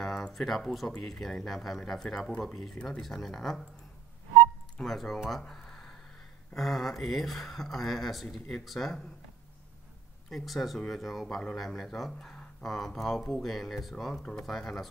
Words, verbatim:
filter post of php နဲ့ lamp ဖမ်းမယ်ဒါ filter post of php เนาะဒီစာမျက်နှာเนาะဥပမာဆိုတော့ if insert exit exit ဆိုပြီးတော့ကျွန်တော်ဘာလုပ်လိုက်မလဲဆိုတော့အာဘာကိုပို့ခဲ့ရင်လဲဆိုတော့ dollar sign underscore